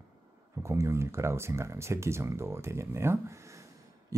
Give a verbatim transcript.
공룡일 거라고 생각하면 새끼 정도 되겠네요.